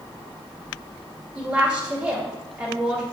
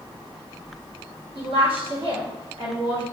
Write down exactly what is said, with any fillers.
He lashed him in and warned